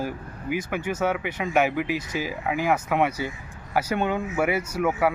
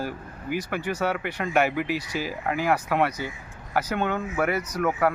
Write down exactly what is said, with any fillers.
वीस पंचवीस हजार पेशंट डायबिटीसचे आणि अस्थमाचे असे म्हणून बरेच लोकांना